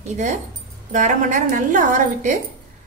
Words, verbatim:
இதை ஒரு அரை மணி நேரம் நல்லா ஆற விட்டு